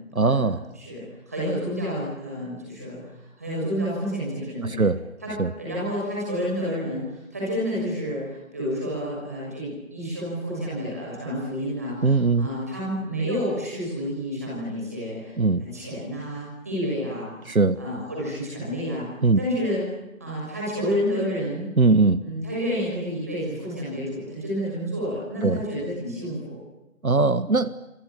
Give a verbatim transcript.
哦。是很有宗教呃，就是很有宗教奉献精神的人。是，他是。然后他求仁得仁，他真的就是比如说，呃，这一生奉献给了传福音呐，嗯嗯。啊，他没有世俗意义上的那些，嗯。呃，钱呐、地位啊，是。呃，或者是权力啊。嗯。但是，啊，他求仁得仁，嗯嗯。嗯，他愿意他这一辈子奉献给主，他真的这么做了，那对。他觉得挺幸福。哦，那